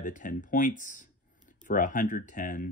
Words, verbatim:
the ten points for one hundred ten.